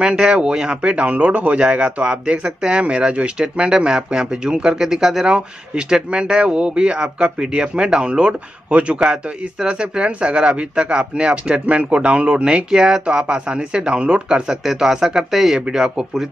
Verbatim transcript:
Statement है वो यहाँ पे डाउनलोड हो जाएगा। तो आप देख सकते हैं मेरा जो स्टेटमेंट है, मैं आपको यहाँ पे जूम करके दिखा दे रहा हूँ, स्टेटमेंट है वो भी आपका पीडीएफ में डाउनलोड हो चुका है। तो इस तरह से फ्रेंड्स अगर अभी तक आपने स्टेटमेंट को डाउनलोड नहीं किया है तो आप आसानी से डाउनलोड कर सकते हैं। तो आशा करते हैं ये वीडियो आपको पूरी